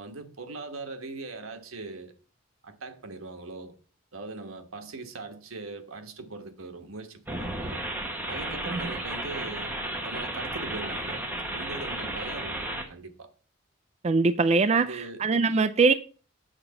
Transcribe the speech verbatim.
வந்து பொருளாதார ரீதியா யாராச்சு அட்டாக் பண்ணிருவாங்களோ, அதாவது நம்ம பர்ஸ் கிர்ஸ் அடிச்சு அடிச்சுட்டு போறதுக்கு ஒரு முயற்சி பண்ணுவாங்களோ, அதுக்கப்புறம் நமக்கு வந்து நம்மள கடத்திட்டு போயிருவாங்க. அந்த ஒரு பயம் இருக்கும். கண்டிப்பா. கண்டிப்பாங்க. ஏன்னா, இது அத நம்ம தெரி